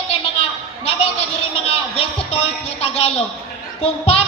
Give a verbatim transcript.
Kay mga nabay ka diri mga visitors ni Tagalog. Kung pa